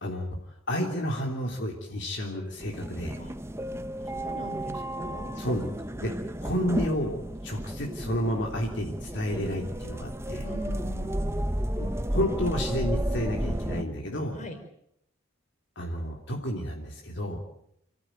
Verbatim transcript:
あの、相手の反応をすごい気にしちゃう性格で、そうなんです。で、本音を直接そのまま相手に伝えれないっていうのがあって、本当は自然に伝えなきゃいけないんだけど、はい。あの、特になんですけど、